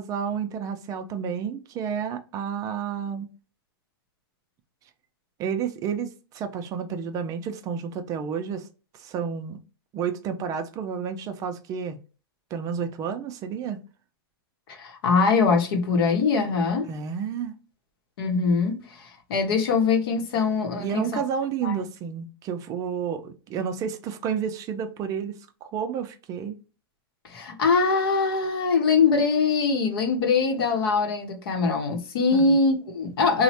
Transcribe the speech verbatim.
casal interracial também, que é a. Eles, eles se apaixonam perdidamente, eles estão juntos até hoje, são oito temporadas, provavelmente já faz o quê? Pelo menos oito anos, seria? Ah, eu acho que por aí, aham. É. Uhum. É, deixa eu ver quem são, ah, E é quem um são. casal lindo, assim, que eu vou. Eu não sei se tu ficou investida por eles, como eu fiquei. Ah, lembrei, lembrei da Laura e do Cameron. Ah, Sim. Ah,